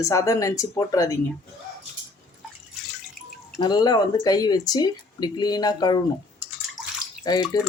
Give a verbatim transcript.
சாதம் நினச்சி போட்டுறாதீங்க. நல்லா வந்து கை வச்சு இப்படி க்ளீனாக கழுவணும். கழுவிட்டு